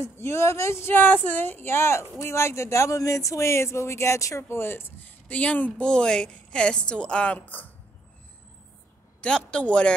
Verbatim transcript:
You and Miss Johnson, yeah, we like the Doberman twins, but we got triplets. The young boy has to um dump the water.